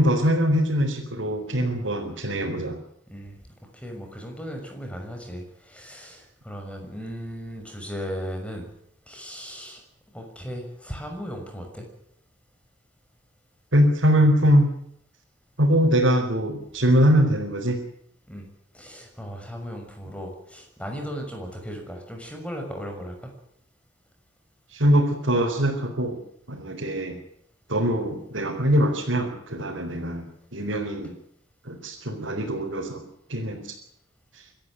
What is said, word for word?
더 설명해주는 식으로 게임 한번 진행해보자. 음, 오케이. 뭐 그 정도는 충분히 가능하지. 그러면 음 주제는 오케이. 사무용품 어때? 그래, 사무용품 하고 내가 뭐 질문하면 되는 거지. 음, 어, 사무용품으로 난이도는 좀 어떻게 해줄까? 좀 쉬운 걸로 할까? 어려운 걸로 할까? 쉬운 것부터 시작하고 만약에 너무 내가 빨리 맞추면 그 다음에 내가 유명인 좀 난이도 올려서 게임해보자.